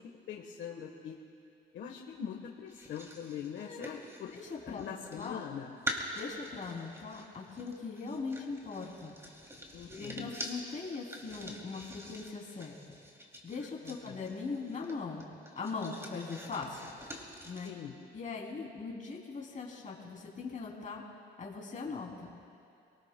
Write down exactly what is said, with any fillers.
fico pensando aqui, eu acho que é muita pressão também, né? Será que por deixa pra da semana? Deixa pra anotar aquilo que realmente importa. Então não tem assim uma frequência certa. Deixa o teu caderninho na mão. A mão que vai ser fácil. Né? E aí, no dia que você achar que você tem que anotar, aí você anota.